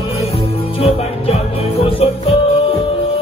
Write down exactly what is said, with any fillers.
Chúa ban cho người mùa xuân tới.